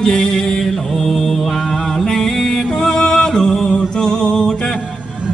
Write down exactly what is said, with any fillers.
Ye lo a le có lo so